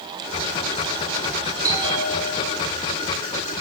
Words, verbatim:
(no speech)